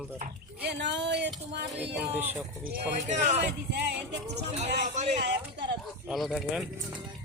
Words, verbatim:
দৃশ্য খুবই কম, ভালো থাকবেন।